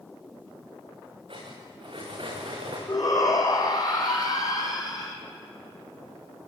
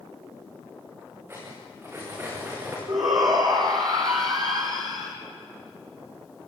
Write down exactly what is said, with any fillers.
(no speech)